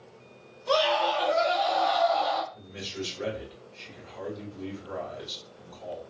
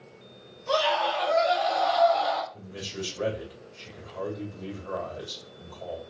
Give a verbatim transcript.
When the mistress read it, she could hardly believe her eyes and called,